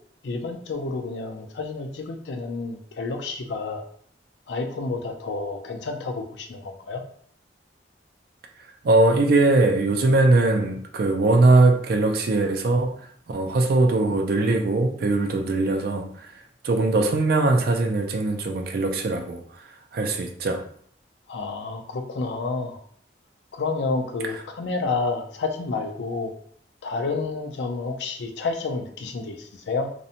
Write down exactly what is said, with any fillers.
일반적으로 그냥 사진을 찍을 때는 갤럭시가 아이폰보다 더 괜찮다고 보시는 건가요? 어, 이게 요즘에는 그 워낙 갤럭시에서 어, 화소도 늘리고 배율도 늘려서 조금 더 선명한 사진을 찍는 쪽은 갤럭시라고 할 수 있죠. 아, 그렇구나. 그러면 그 카메라 사진 말고 다른 점 혹시 차이점을 느끼신 게 있으세요?